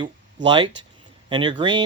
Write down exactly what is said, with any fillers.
light, and your green